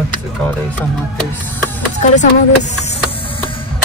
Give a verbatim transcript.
お疲れ様です。お疲れ様です。